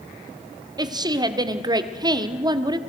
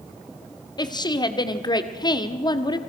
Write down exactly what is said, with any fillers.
If she had been in great pain, one would have